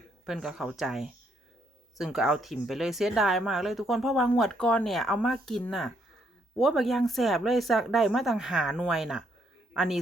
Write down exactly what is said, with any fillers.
เพิ่นก็เข้าใจซึ่งก็เอาถิ่มไปเลยเสียดายมากเลยทุกคนเพราะว่างวดก่อนเนี่ยเอามากินน่ะโอ้ยบักอย่างแสบเลยสักได้มาตั้งหาหน่วยน่ะอันนี้